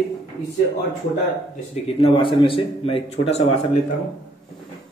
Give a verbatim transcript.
इससे और छोटा, जैसे देखिए इतना वाशर में से मैं एक छोटा सा वाशर लेता हूँ,